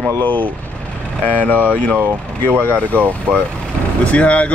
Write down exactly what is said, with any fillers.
my load and uh, you know, get where I gotta go. But we'll see how it goes.